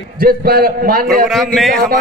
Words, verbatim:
जिस पर माननीय प्रोग्राम में